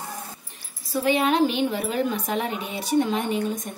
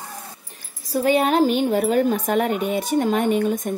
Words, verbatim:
சுவையான மீன் வறுவல் மசாலா ரெடி ஆயிடுச்சு. இந்த மாதிரி நீங்களும் செஞ்சு